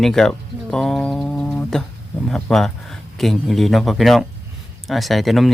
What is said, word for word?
นี่กับปอเต้าครับว่าเก่งดีเนาะพ่อพี่น้องอาศัยแต่นม